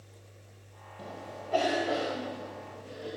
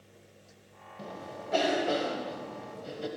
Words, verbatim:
(no speech)